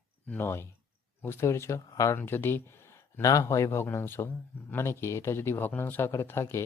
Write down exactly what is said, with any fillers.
নয়। বুঝতে পেরেছ? আর যদি না হয় ভগ্নাংশ, মানে কি এটা যদি ভগ্নাংশ আকারে থাকে